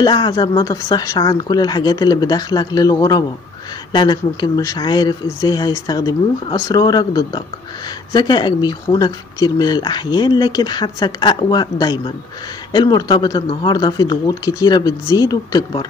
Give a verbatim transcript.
الأعزب ما تفصحش عن كل الحاجات اللي بداخلك للغرباء، لأنك ممكن مش عارف ازاي هيستخدموه أسرارك ضدك. ذكائك بيخونك في كتير من الأحيان، لكن حدسك أقوى دايما. المرتبط النهاردة في ضغوط كتيرة بتزيد وبتكبر،